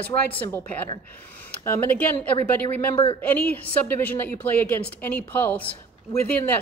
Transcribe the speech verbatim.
ride symbol pattern. Um, and again, everybody, remember any subdivision that you play against any pulse, within that